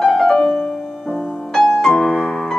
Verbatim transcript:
(no speech)